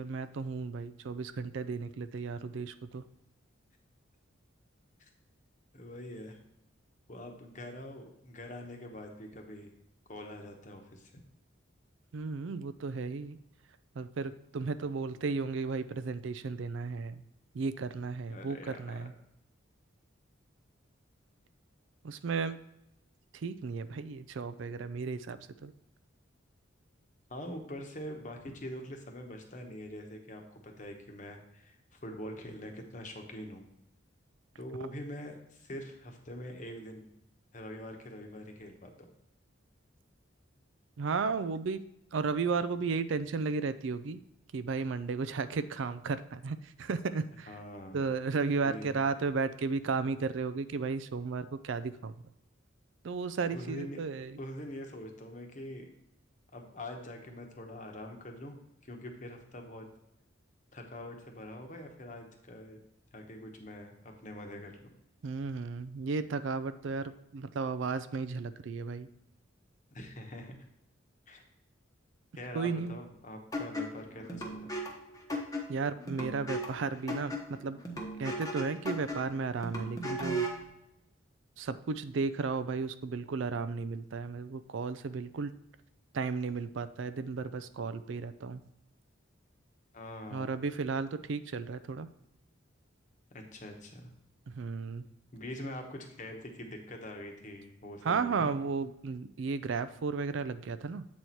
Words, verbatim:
मैं तो हूँ भाई, चौबीस घंटे देने के लिए तैयार हूँ देश को तो। वही है। वो आप कह रहा हो, घर आने के बाद भी कभी कॉल आ जाता है ऑफिस से। हम्म, वो तो है ही। और फिर तुम्हें तो बोलते ही होंगे भाई, प्रेजेंटेशन देना है, ये करना है, वो अरे करना है। यार। उसमें ठीक नहीं है भाई ये जॉब वगैरह मेरे हिसाब से तो। हाँ, ऊपर से बाकी चीज़ों के लिए समय बचता नहीं है, जैसे कि आपको पता है कि मैं फुटबॉल खेलने का कितना शौकीन हूँ। तो वो भी मैं सिर्फ हफ्ते में एक दिन, रविवार के रविवार ही खेल पाता हूँ। हाँ वो भी। और रविवार को भी यही टेंशन लगी रहती होगी कि भाई मंडे को जाके काम करना है। हाँ। तो रविवार के वही। रात में बैठ के भी काम ही कर रहे होगे कि भाई सोमवार को क्या दिखाऊंगा। तो वो सारी उस चीज़ें दिन तो है। उस दिन ये सोचता हूँ मैं कि अब आज जाके मैं थोड़ा आराम कर लूँ, क्योंकि फिर हफ्ता बहुत थकावट से भरा होगा, या फिर आज का जाके कुछ मैं अपने मज़े कर लूँ। हम्म हम्म, ये थकावट तो यार मतलब आवाज़ में ही झलक रही है भाई। खैर, आप कोई नहीं। बताओ, आपका व्यापार कैसा चल रहा है? यार मेरा व्यापार भी ना मतलब, कहते तो हैं कि व्यापार में आराम है, लेकिन जो सब कुछ देख रहा हो भाई उसको बिल्कुल आराम नहीं मिलता है। मेरे को कॉल से बिल्कुल टाइम नहीं मिल पाता है, दिन भर बस कॉल पे ही रहता हूँ। और हाँ। अभी फ़िलहाल तो ठीक चल रहा है थोड़ा। अच्छा अच्छा। हम्म। बीच में आप कुछ कह रहे थे कि दिक्कत आ गई थी, वो हाँ सही हो हाँ, गया? वो ये ग्रैब फोर वगैरह लग गया था ना।